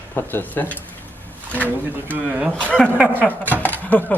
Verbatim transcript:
다 쪘어요? 네, 여기도 쪼여요.